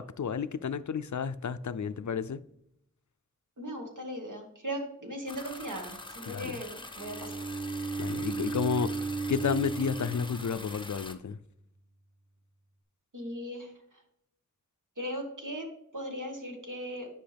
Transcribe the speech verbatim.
actual y qué tan actualizada estás también, ¿te parece? Me gusta la idea. Creo que me siento confiada. Siento Dale, que voy a pasar. dale. ¿Y, y cómo, qué tan metida estás en la cultura pop actualmente? Y creo que podría decir que